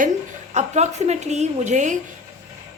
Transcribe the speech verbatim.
approximately मुझे